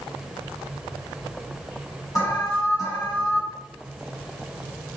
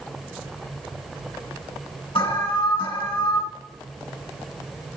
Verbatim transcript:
(no speech)